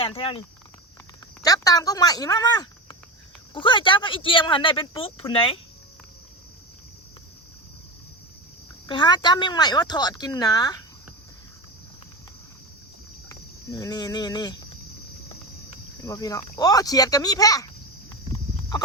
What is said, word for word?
แอนแถวนี่จับตามก็มาอีมามากูเคยจับกับอีเจียมหันได้เป็นปุ๊กผุนไหนไปหาจับเมียงใหม่ว่าถอดกินนะนี่นี่นี่นี่ว่าพี่เนาะโอ้เฉียดกับมีแพ้